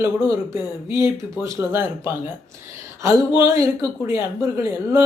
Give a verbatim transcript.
கூட ஒரு விஐபி போஸ்ட்டில் தான் இருப்பாங்க. அதுபோல் இருக்கக்கூடிய அன்பர்கள் எல்லோரும்